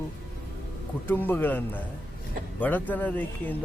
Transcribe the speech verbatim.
ಕುಟುಂಬಗಳನ್ನು ಬಡತನ ರೇಖೆಯಿಂದ